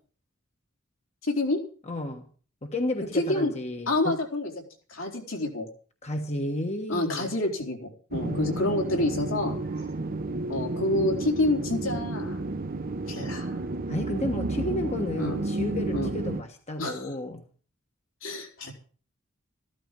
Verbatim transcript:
튀김이? 어, 뭐 깻잎을 튀김, 튀겼다든지, 아, 맞아. 어? 그런 거 있어. 가지 튀기고. 어, 가지. 가지를 튀기고. 어, 그래서 그런 것들이 있어서, 어, 그 튀김 진짜 달라. 아니, 근데 뭐 튀기는 거는 어, 지우개를 어. 튀겨도 맛있다고.